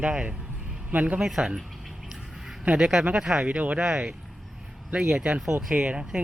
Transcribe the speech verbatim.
ได้มันก็ไม่สั่นเดี๋ยวกันมันก็ถ่ายวิดีโอได้ละเอียดจาน โฟร์เค นะ